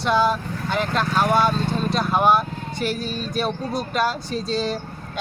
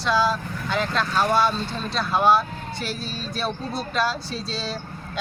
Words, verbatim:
আর একটা হাওয়া, মিঠা মিঠা হাওয়া, সেই যে উপভোগটা, সেই যে